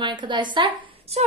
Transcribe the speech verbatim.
arkadaşlar.